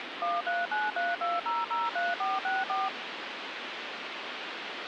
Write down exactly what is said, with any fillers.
(no speech)